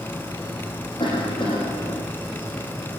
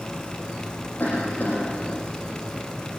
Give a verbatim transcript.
(no speech)